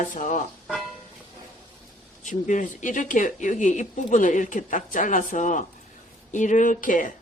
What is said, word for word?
그래서 준비를 해서 이렇게 여기 이 부분을 이렇게 딱 잘라서 이렇게